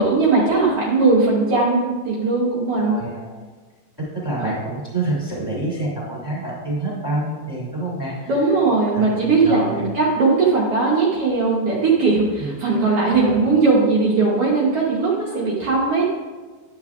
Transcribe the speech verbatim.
Thưởng nhưng mà chắc là khoảng mười phần trăm tiền lương của mình. Tức tức là bạn cũng chưa thực sự để ý xem là mỗi tháng bạn tiêu hết bao nhiêu tiền, đúng hông nè? Đúng rồi, À, mình chỉ biết là rồi. mình cắt đúng cái phần đó nhét heo để tiết kiệm, Ừm. phần còn lại thì mình muốn dùng gì thì dùng ấy, nên có những lúc nó sẽ bị thâm ấy.